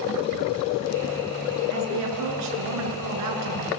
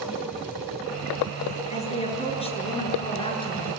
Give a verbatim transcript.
As they approached, the woman called out to him,